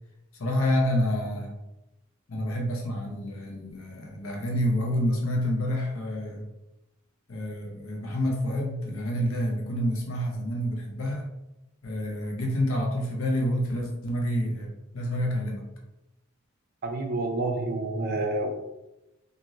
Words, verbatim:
صراحة يعني أنا أنا بحب أسمع ال- ال- الأغاني، وأول ما سمعت امبارح آه، آه، محمد فؤاد، الأغاني اللي اللي كنا بنسمعها زمان وبنحبها، آه، جيت أنت على طول في بالي وقلت لازم أجي، لازم أجي أكلمك. حبيبي والله.